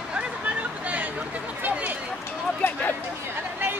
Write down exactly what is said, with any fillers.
What is it man over there? Don't give me a ticket. I'll get them.